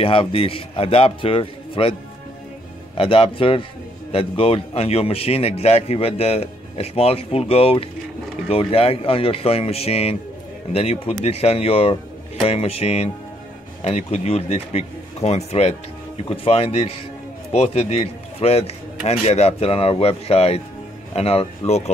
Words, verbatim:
You have these adapter, thread adapters that goes on your machine exactly where the small spool goes. It goes right on your sewing machine, and then you put this on your sewing machine, and you could use this big cone thread. You could find this, both of these threads and the adapter on our website and our local